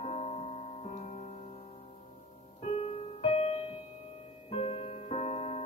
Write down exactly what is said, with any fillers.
(no speech)